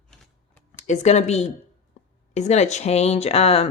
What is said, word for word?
is going to be, is going to change. Um,